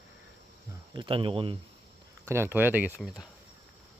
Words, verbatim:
일단 요건 그냥 둬야 되겠습니다.